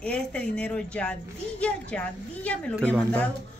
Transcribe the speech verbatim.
este dinero ya día, ya día me lo había mandado